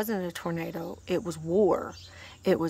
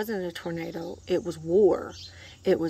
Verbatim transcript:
It wasn't a tornado, it was war. It was